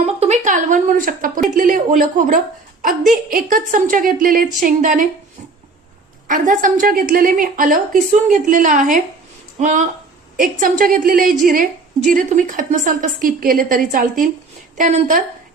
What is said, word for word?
मग तुम्ही कालवण म्हणू शकता. घेतलेले ओलं खोबरं, अगदी एकच चमचा घेतलेले आहेत शेंगदाणे, अर्धा चमचा घेतलेले मी आलं किसून घेतलेलं आहे, एक चमचा घेतलेले आहे जिरे, जिरे तुम्ही खात नसाल तर स्किप केले तरी चालतील. त्यानंतर